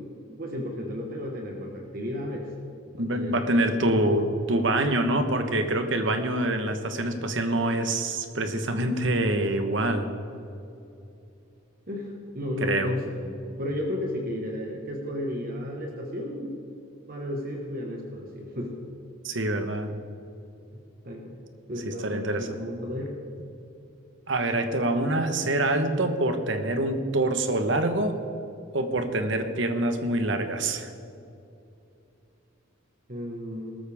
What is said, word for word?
pues cien por ciento el hotel va a tener cuatro actividades. Va va a tener tu, tu baño, ¿no? Porque creo que el baño en la estación espacial no es precisamente igual, No, no lo creo. sé. Pero yo creo que sí que iré, que escogería la estación para decir fui al espacio. Sí, ¿verdad? Ay, me Sí, estaría estaba interesante. pensando, a ver. A ver, ahí te va una. ¿Ser alto por tener un torso largo o por tener piernas muy largas? mm,